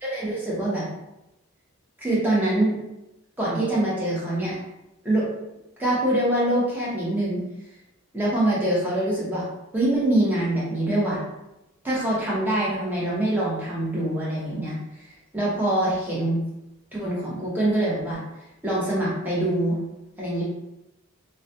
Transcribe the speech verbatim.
ก็เลยรู้สึกว่าแบบคือตอนนั้นก่อนที่จะมาเจอเขาเนี่ยกล้าพูดได้ว่าโลกแคบนิดนึงแล้วพอมาเจอเขาแล้วรู้สึกว่าเฮ้ยมันมีงานแบบนี้ด้วยว่ะถ้าเขาทำได้ทำไมเราไม่ลองทำดูอะไรอย่างเงี้ยแล้วพอเห็นทุนของ Google ก็เลยบอกว่าลองสมัครไปดูอะไรอย่างนี้